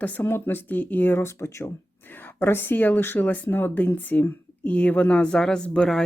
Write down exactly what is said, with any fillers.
та самотності і розпачу. Росія лишилась наодинці, і вона зараз збирає